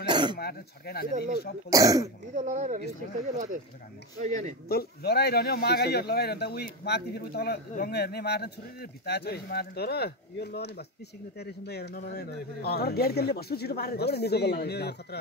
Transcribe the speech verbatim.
मार्न छड्काइन हाल्ने यिनी सब खोल्छ यो त लगाइरहने सिक्छ के ल त ल याने लडाइरहने मागाइहरु लगाइरहन त उही माथि फेरि तल जंग हेर्ने मार्न छुरी भित्ता चोरी मार्न तर यो लने भस्ती सिक्ने तयारी छन् त हेर नलगाइन फेरि तर गेट त्यसले भस्ती छिटो पारेर जोडे निको बल लाग्यो यो खतरा